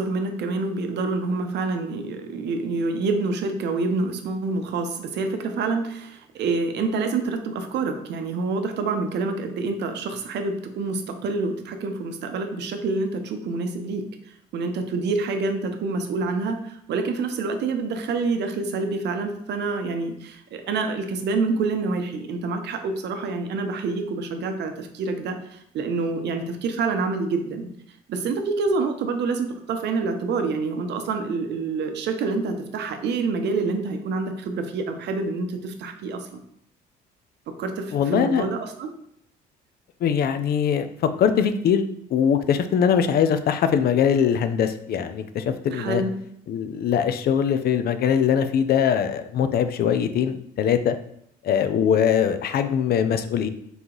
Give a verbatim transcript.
منك كمان بيقدروا ان هم فعلا يبنوا شركة ويبنوا اسمهم الخاص. بس هي الفكرة فعلا إيه انت لازم ترتب افكارك. يعني هو واضح طبعا من كلامك قد ايه انت شخص حابب تكون مستقل وتتحكم في مستقبلك بالشكل اللي انت تشوفه مناسب ليك، وان انت تدير حاجة انت تكون مسؤول عنها، ولكن في نفس الوقت هي بتدخل لي دخل سلبي فعلا. فانا يعني انا الكسبان من كل النواحي. انت معاك حق، وبصراحة يعني انا بحييك وبشجعك على تفكيرك ده، لانه يعني تفكير فعلا عملي جدا. بس انت في كذا نقطة برضو لازم تحطها في عين الاعتبار. يعني هو انت اصلا الشركة اللي انت هتفتحها ايه المجال اللي انت هيكون عندك خبرة فيه او حابب ان انت تفتح فيه اصلا؟ فكرت في في والله الموضوع أنا ده اصلا؟ يعني فكّرت فيه كتير، واكتشفت إن أنا مش عايز أفتحها في المجال الهندسي. يعني اكتشفت إن حلو. لأ، الشغل في المجال اللي أنا فيه ده مُتعب شويتين، تلاتة، آآ وحجم مسؤولية.